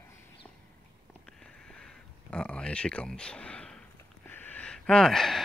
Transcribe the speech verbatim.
Uh-oh, here she comes. Right,